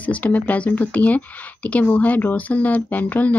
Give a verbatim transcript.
system में present होती हैं, ठीक है, वो है डोर्सल नर्व, वेंट्रल नर्व,